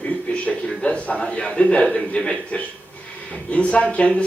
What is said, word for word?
büyük bir şekilde sana iade ederdim demektir. İnsan kendisi